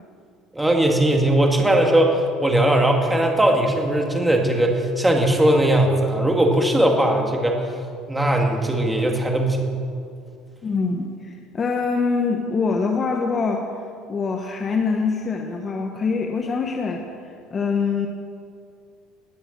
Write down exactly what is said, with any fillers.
嗯，也行也行。我吃饭的时候我聊聊，然后看他到底是不是真的这个像你说的那样子啊。如果不是的话，这个那你这个也就猜的不行。嗯嗯，我的话，如果我还能选的话，我可以，我想选，嗯。